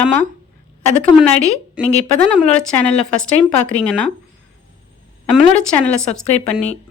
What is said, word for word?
ஆமாம், அதுக்கு முன்னாடி நீங்கள் இப்போ தான் நம்மளோட சேனலில் ஃபஸ்ட் டைம் பார்க்குறீங்கன்னா நம்மளோட சேனலை சப்ஸ்கிரைப் பண்ணி